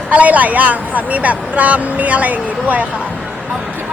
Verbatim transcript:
อะไรหลายอย่างค่ะมีแบบรำมีอะไรอย่างนี้ด้วยค่ะ